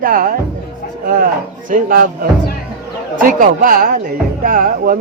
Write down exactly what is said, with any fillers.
đã sinh ra追cầu ba này đã